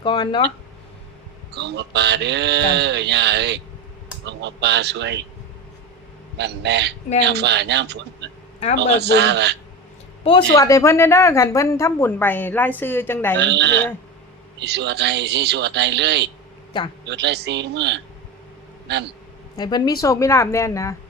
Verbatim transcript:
ก่อนเนาะกองปลาเด้อย่าเอ้ยกองปลาช่วยนั่นแน่ย่ามฟ้าย่ามฝนเอาเบิกบุญปู่สวดให้เพิ่นเด้อคันเพิ่นทำบุญไปรายชื่อจังได๋เด้อสิสวดให้สิสวดให้เลยจ้ะยดรายชื่อมานั่นให้เพิ่นมีโชคมีลาภแน่นนะ